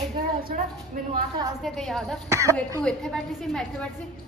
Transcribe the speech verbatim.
इधर चढ़ा मैनू आ क्लास दे के याद आ तू इत्थे बैठी सी मैं इत्थे बैठी सी